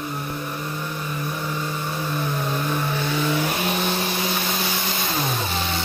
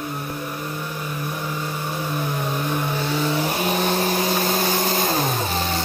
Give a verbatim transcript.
(no speech)